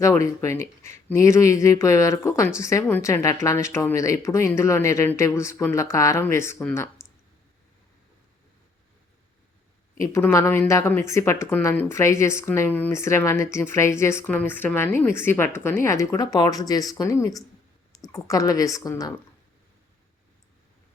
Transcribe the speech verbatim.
ఉడికిపోయింది. నీరు ఎగిరిపోయే వరకు కొంచెంసేపు ఉంచండి అట్లానే స్టవ్ మీద. ఇప్పుడు ఇందులోనే రెండు టేబుల్ స్పూన్ల కారం వేసుకుందాం. ఇప్పుడు మనం ఇందాక మిక్సీ పట్టుకున్న ఫ్రై చేసుకున్న మిశ్రమాన్ని ఫ్రై చేసుకున్న మిశ్రమాన్ని మిక్సీ పట్టుకొని అది కూడా పౌడర్ చేసుకొని మిక్స్ కుక్కర్లో వేసుకుందాం.